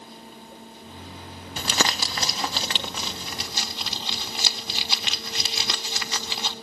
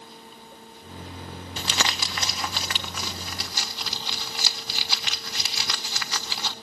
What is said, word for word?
(no speech)